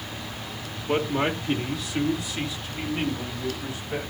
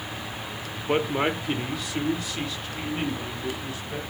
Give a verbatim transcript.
But my pity soon ceased to be mingled with respect.